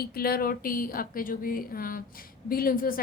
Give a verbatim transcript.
killer और T आपके जो भी बी लिम्फोसाइट